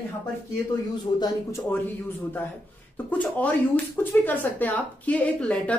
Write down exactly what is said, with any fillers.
यहाँ पर के तो यूज होता नहीं, कुछ और ही यूज होता है। तो कुछ और यूज कुछ भी कर सकते हैं आप। के एक लेटर